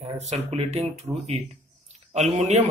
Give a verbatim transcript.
uh, circulating through it. Aluminum